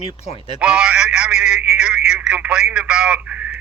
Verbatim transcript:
New point. That, well, I, I mean, you you complained about